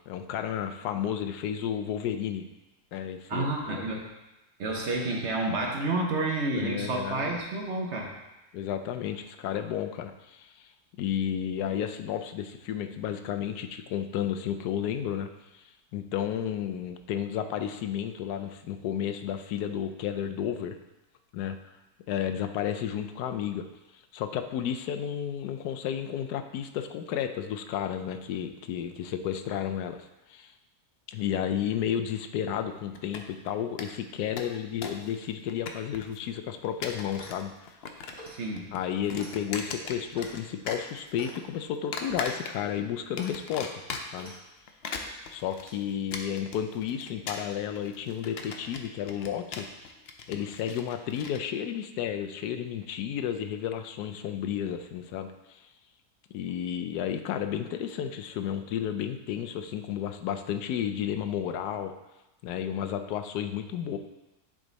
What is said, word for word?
É um cara famoso, ele fez o Wolverine. É, esse, Ah, eu, eu sei quem que é, um baita de um ator, hein? Ele que só é, faz filmão, cara. exatamente, esse cara é bom, cara. E aí a sinopse desse filme aqui, basicamente te contando assim o que eu lembro, né? Então tem um desaparecimento lá no, no começo da filha do Keller Dover, né? É, desaparece junto com a amiga. Só que a polícia não, não consegue encontrar pistas concretas dos caras, né? Que, que, que sequestraram elas. E aí, meio desesperado com o tempo e tal, esse Keller ele, ele decide que ele ia fazer justiça com as próprias mãos, sabe? Sim. Aí ele pegou e sequestrou o principal suspeito e começou a torturar esse cara aí buscando resposta, sabe? Só que enquanto isso, em paralelo aí tinha um detetive que era o Locke. Ele segue uma trilha cheia de mistérios, cheia de mentiras e revelações sombrias, assim, sabe? E aí, cara, é bem interessante esse filme. É um thriller bem tenso, assim, com bas- bastante dilema moral, né? E umas atuações muito boas.